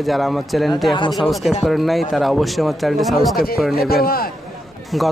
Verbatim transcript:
যারা আমার চ্যানেলটি এখনো সাবস্ক্রাইব করেন নাই তারা অবশ্যই আমার চ্যানেলটি সাবস্ক্রাইব করে নেবেন।